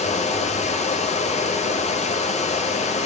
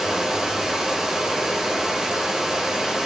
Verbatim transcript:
(no speech)